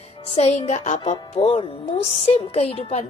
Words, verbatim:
Sehingga apapun musim kehidupan